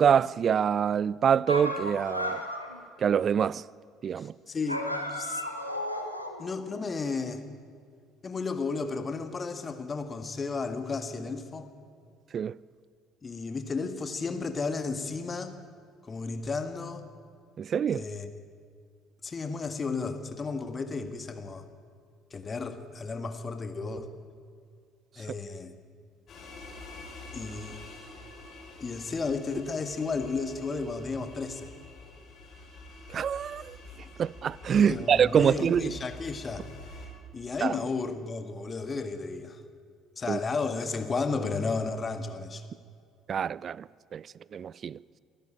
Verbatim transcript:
hacia el Pato que a, que a los demás, digamos. Sí. No, no me... Es muy loco, boludo, pero poner un par de veces nos juntamos con Seba, Lucas y el elfo. Sí. Y, viste, el elfo siempre te habla encima, como gritando. ¿En serio? Eh, sí, es muy así, boludo. Se toma un copete y empieza como a querer hablar más fuerte que vos. Sí. Eh, y, y el Seba, viste, está desigual, boludo. Es igual que cuando teníamos trece. Claro, como siempre. Aquella, aquella. Y ahí ah. me aburro un poco, boludo. ¿Qué querés que te diga? O sea, la hago de vez en cuando, pero no, no rancho con ello. Claro, claro. Me imagino.